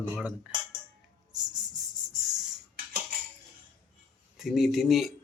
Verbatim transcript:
ನೋಡೋದು ತಿನ್ನಿ ತಿನ್ನಿ